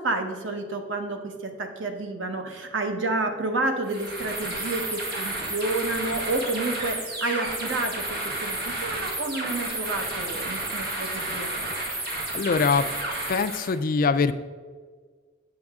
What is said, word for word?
Fai di solito quando questi attacchi arrivano? Hai già provato delle strategie che funzionano o comunque hai affidato che queste funzionano o non hai mai provato nessuna strategia? Allora, penso di aver